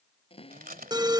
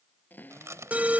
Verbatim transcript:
(no speech)